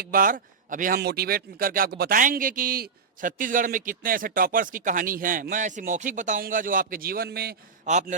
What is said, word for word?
एक बार अभी हम मोटिवेट करके आपको बताएंगे कि छत्तीसगढ़ में कितने ऐसे टॉपर्स की कहानी है। मैं ऐसी मौखिक बताऊंगा जो आपके जीवन में आप